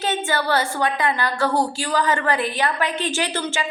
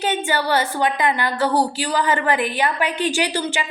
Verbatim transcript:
जवस, वाटाणा, गहू किंवा हरभरे यापैकी जे तुमच्या